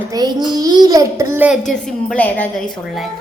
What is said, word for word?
ഈ ലെറ്ററിൽ ഏറ്റവും സിമ്പിൾ ഏതാ ഗൈസ് ഉള്ളത്?